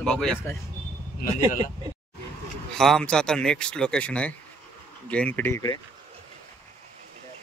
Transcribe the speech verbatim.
बघूया मंदिराला. हा आमचा आता नेक्स्ट लोकेशन आहे जैन पिढी इकडे.